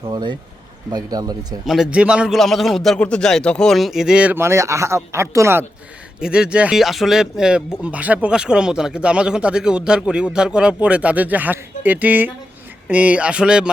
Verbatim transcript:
শহরে, বাকিটা আল্লাহর ইচ্ছা। মানে যে মানুষগুলো আমরা যখন উদ্ধার করতে যাই তখন এদের মানে আর্তনাদ, এদের যে আসলে ভাষায় প্রকাশ করার মতো না, কিন্তু আমরা যখন তাদেরকে উদ্ধার করি, উদ্ধার করার পরে তাদের যে হাসি, এটি আসলে